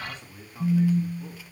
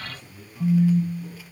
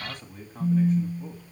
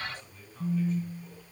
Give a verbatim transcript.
possibly contacting the book.